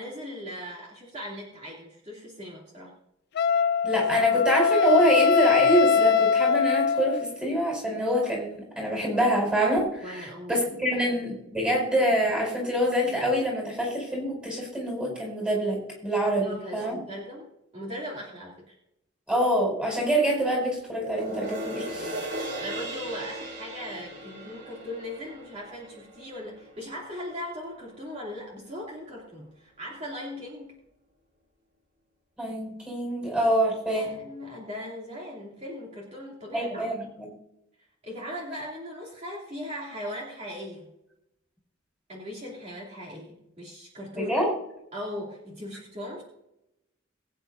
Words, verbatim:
نزل آه، شفته على النت عادي، مشفتوش في السينما بصراحة. لا انا كنت عارفه ان هو هينزل عادي، بس انا كنت حابه ان انا ادخله في السينما عشان هو كان انا بحبها فاهمه. وانا بس اه كان بجد، عارفه انت اللي هو زعلت قوي لما دخلت الفيلم واكتشفت ان هو كان مدبلج لا بالعربي مكانش فاهمه. مترجم. مترجم احلى على فكرة. اه عشان كده رجعت بقى البيت واتفرجت عليه مترجم في البيت. انا برضو اخر حاجة كان فيلم كرتون نزل، مش عارفة انت شفتيه ولا مش عارفة هل ده يعتبر كرتون ولا لا، بس هو كان كرتون. عارفة لاين كينج؟ لاين كينج اه عارفاه. ده زمان فيلم كرتون طبيعي ايوه ايوه بالعربي. عارفاه. اتعمل بقى منه نسخة فيها حيوانات حقيقية، انيميشن حيوانات حقيقية مش كرتون. بجد. او انتي مش شفتهمش؟